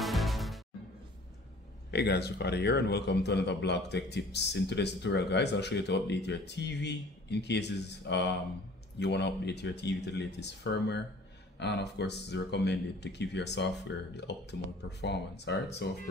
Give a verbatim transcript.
Hey guys, Ricardo here and welcome to another Blog Tech Tips. In today's tutorial guys, I'll show you to update your T V in cases um, you want to update your T V to the latest firmware, and of course it's recommended to keep your software the optimal performance. Alright, so